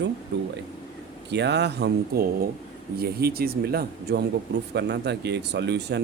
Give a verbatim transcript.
To Y. क्या हमको यही चीज़ मिला जो हमको प्रूफ करना था कि एक सॉल्यूशन